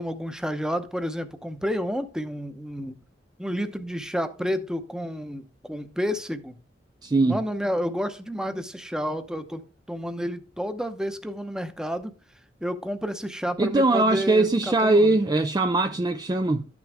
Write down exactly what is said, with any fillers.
algum chá gelado. Por exemplo, comprei ontem um, um, um litro de chá preto com, com pêssego. Sim. Mano, eu gosto demais desse chá. Eu tô, eu tô tomando ele toda vez que eu vou no mercado. Eu compro esse chá para Então, eu acho que é esse chá aí, é chá mate, né, que chama.